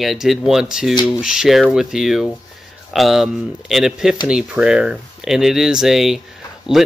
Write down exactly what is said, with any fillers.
I did want to share with you um, an Epiphany prayer, and it is a